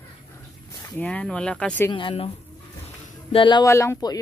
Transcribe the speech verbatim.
Yan, wala kasing ano. Dalawa lang po